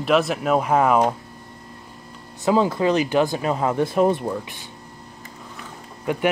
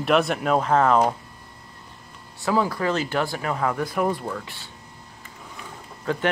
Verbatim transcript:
doesn't know how, someone clearly doesn't know how this hose works. But then